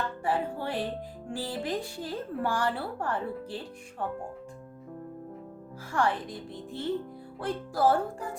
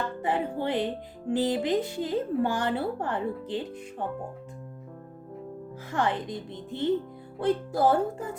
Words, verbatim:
আত্মার হয়ে নেবে সে মানব আরোগ্যের শপথ। হায় রে বিধি, ওই তরতাজা